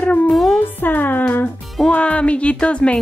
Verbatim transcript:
¡Hermosa! ¡Wow, amiguitos! Me